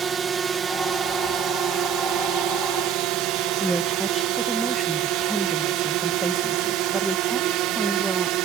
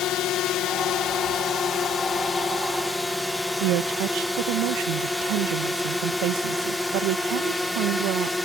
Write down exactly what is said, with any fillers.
We are touched with emotions of tenderness and complacency, but we can't find where